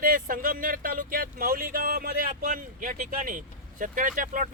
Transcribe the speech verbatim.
संगमनेर तालुक्यात माऊली गावामध्ये आपण या ठिकाणी शेतकऱ्याच्या प्लॉट